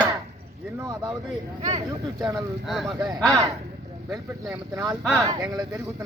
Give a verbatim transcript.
இன்னும் அதாவது YouTube channel மூலமாக பெல்பெட் நியமத்தினால் எங்களை தெரிவித்து